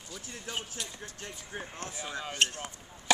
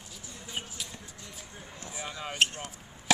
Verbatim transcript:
I want you to double check Jake's grip also. Yeah, no, it's wrong.